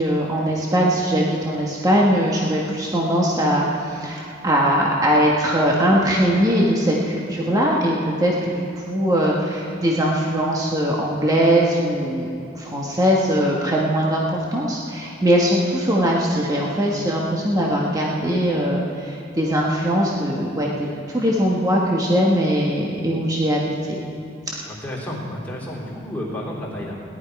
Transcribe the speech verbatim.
En Espagne, si j'habite en Espagne, j'aurais plus tendance à, à, à être imprégnée de cette culture-là, et peut-être que du coup, euh, des influences anglaises ou françaises euh, prennent moins d'importance, mais elles sont toujours là, je dirais. En fait, j'ai l'impression d'avoir gardé euh, des influences de, ouais, de tous les endroits que j'aime et, et où j'ai habité. Intéressant, intéressant. Du coup, euh, par exemple, la paella.